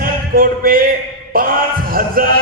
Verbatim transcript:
code पे पांच हजार